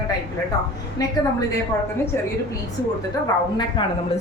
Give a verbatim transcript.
ടൈപ്പിൽ കേട്ടോ. നെക്ക് നമ്മൾ ഇതേപോലെ തന്നെ ചെറിയൊരു പ്ലീറ്റ്സ് കൊടുത്തിട്ട് റൗണ്ട് നെക്കാണ് നമ്മൾ